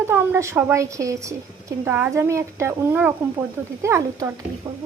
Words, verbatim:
তো আমরা সবাই খেয়েছি, কিন্তু আজ আমি একটা অন্যরকম পদ্ধতিতে আলুর তরকারি করব।